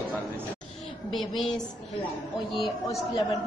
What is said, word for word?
Bebés, oye, Oski, la verdad